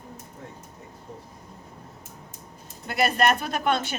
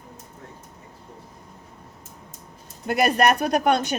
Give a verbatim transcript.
Because that's what the function